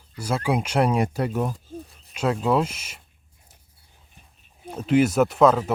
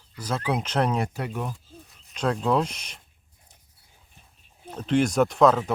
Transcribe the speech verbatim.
zakończenie tego czegoś. Tu jest za twardo.